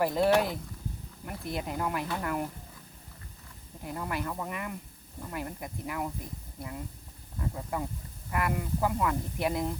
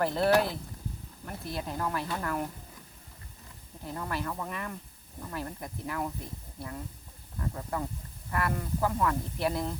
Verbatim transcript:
ไปเลยมันสีไถนอใหม่เขาเน่าไถนอใหม่เขาบ่งามนอใหม่มันเกิดสีเน่าสิยังเราต้องทานความห่อนอีกเทียนึง